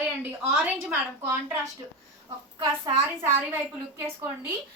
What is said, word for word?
అండి orange madam contrast. ఒక్కసారి sorry వైపు లుక్ వేసుకోండి.